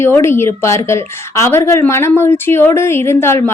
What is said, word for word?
யோடு இருப்பார்கள். அவர்கள் மனமகிழ்ச்சியோடு இருந்தால்